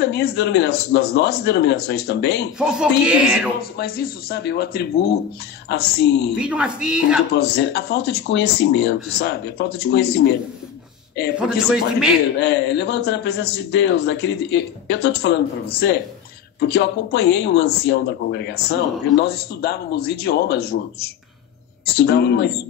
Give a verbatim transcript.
minhas denominações, nas nossas denominações também, fofoqueiro. Tem, mas isso, sabe, eu atribuo, assim, filho, uma filha. Como eu posso dizer, a falta de conhecimento, sabe? A falta de conhecimento. É, porque você pode ver, é, levanta na presença de Deus, daquele... Eu estou te falando para você, porque eu acompanhei um ancião da congregação, hum. e nós estudávamos idiomas juntos. Estudávamos hum. numa